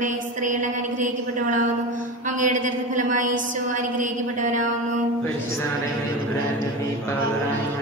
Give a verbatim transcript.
സ്ത്രീകൾ അനുഗ്രഹിക്കപ്പെട്ടവളാവുന്നു. അങ്ങയുടെ ദുരിതഫലമായി ഈശോ അനുഗ്രഹിക്കപ്പെട്ടവനാവുന്നു.